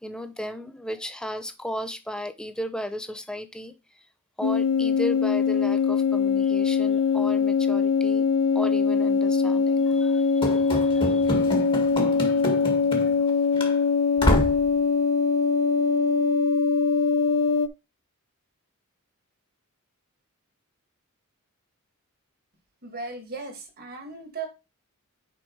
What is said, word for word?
you know them, which has caused by either by the society or either by the lack of communication or maturity or even understanding. Well, yes, and